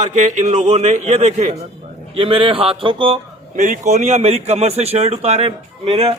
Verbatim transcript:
के इन लोगों ने, ये देखें, ये मेरे हाथों को, मेरी कोहनियां, मेरी कमर से शर्ट उतारे, मेरा